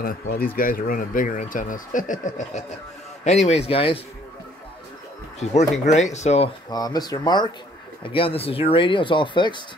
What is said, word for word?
Well, these guys are running bigger antennas. Anyways, guys, she's working great. So, uh, Mister Mark, again, this is your radio. It's all fixed.